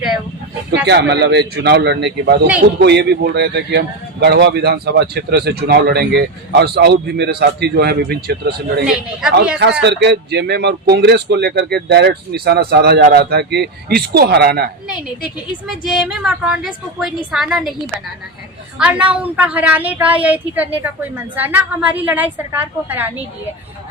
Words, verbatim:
है वो। तो क्या मतलब ये चुनाव लड़ने के बाद वो खुद को ये भी बोल रहे थे कि हम गढ़वा विधानसभा क्षेत्र से चुनाव लड़ेंगे और और भी मेरे साथी जो है विभिन्न क्षेत्र से लड़ेंगे। नहीं, नहीं, और खास करके जेएमएम और कांग्रेस को लेकर के डायरेक्ट निशाना साधा जा रहा था कि इसको हराना है। नहीं नहीं देखिए, इसमें जेएमएम और कांग्रेस को कोई निशाना नहीं बनाना है और ना उनका हराने का या एथी करने का कोई मंशा, ना हमारी लड़ाई सरकार को हराने की है।